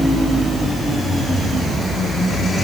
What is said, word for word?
(no speech)